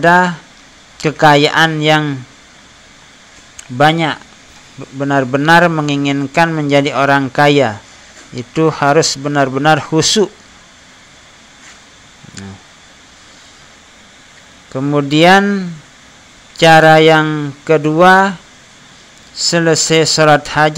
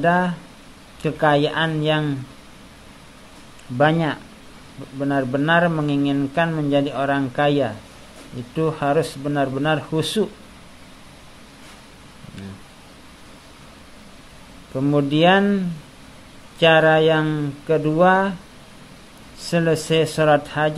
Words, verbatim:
ada kekayaan yang banyak, benar-benar menginginkan menjadi orang kaya, itu harus benar-benar khusyuk. Nah. Kemudian cara yang kedua, selesai salat hajat